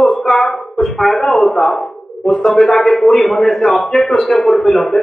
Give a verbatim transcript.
उसका कुछ फायदा होता, उस सभ्यता के पूरी होने से ऑब्जेक्ट उसके फुलफिल होते।